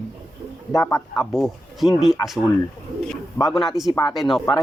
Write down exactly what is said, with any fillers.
dapat abo, hindi asul. Bago natin sipatin, no, para